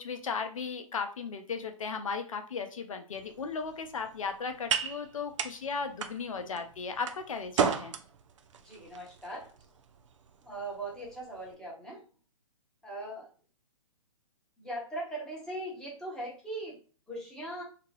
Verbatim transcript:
विचार भी काफ़ी मिलते-जुलते हैं, हमारी काफ़ी अच्छी बनती है। यदि उन लोगों के साथ यात्रा करती हूँ तो खुशियाँ दुगनी हो जाती है। आपका क्या विचार है? जी, नमस्कार। अ, बहुत ही अच्छा सवाल किया आपने। अ, यात्रा करने से ये तो है कि खुशियाँ